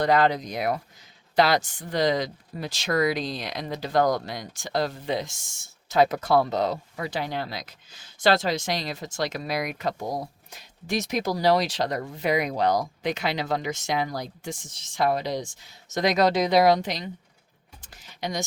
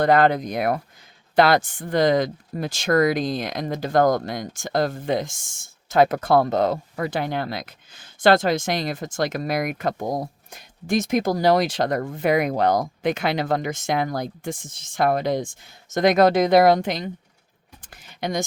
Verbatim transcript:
it out of you. That's the maturity and the development of this type of combo or dynamic. So that's what I was saying, if it's like a married couple, these people know each other very well. They kind of understand, like, this is just how it is. So they go do their own thing. And this